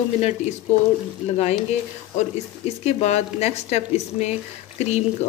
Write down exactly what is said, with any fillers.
दो मिनट इसको लगाएंगे और इस इसके बाद नेक्स्ट स्टेप इसमें क्रीम